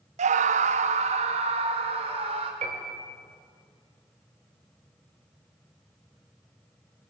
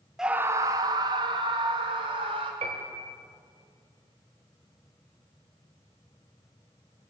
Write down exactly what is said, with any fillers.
(no speech)